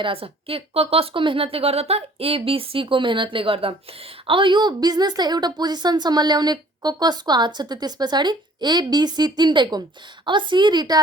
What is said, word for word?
रहेछ के कसको मेहनतले गर्दा त एबीसी को मेहनतले गर्दा। अब यो बिजनेसलाई एउटा पोजिसनसम्म ल्याउने कसको हात छ त त्यस पछाडि एबीसी तीनटैको। अब सी रिटायर